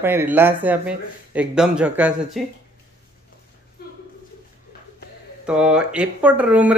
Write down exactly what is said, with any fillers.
relax है पे एकदम झकास अच्छी तो एपट रूम